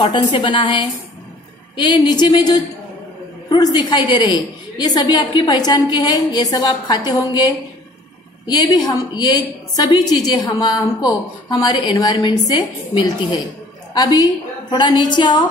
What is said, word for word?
Cotton से बना है। ये नीचे में जो फ्रूट्स दिखाई दे रहे हैं ये सभी आपकी पहचान के हैं, ये सब आप खाते होंगे। ये भी हम ये सभी चीजें हम हमको हमारे एनवायरनमेंट से मिलती है। अभी थोड़ा नीचे आओ।